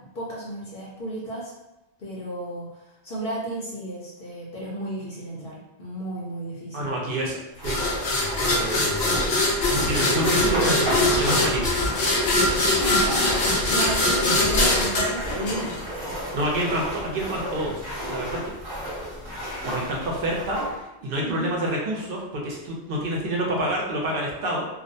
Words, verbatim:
pocas universidades públicas, pero son gratis, y este, pero es muy difícil entrar, muy, muy difícil. Ah, no, aquí es... No, aquí es más todo, la verdad. Porque hay tanta oferta y no hay problemas de recursos, porque si tú no tienes dinero para pagar, te lo paga el Estado.